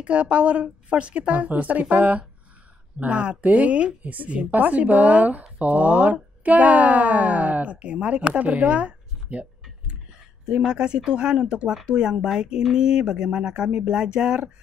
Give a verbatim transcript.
ke power first kita, nah, Mister Ivan. Nothing is impossible for God. Oke, mari kita okay. berdoa. Yep. Terima kasih Tuhan untuk waktu yang baik ini, bagaimana kami belajar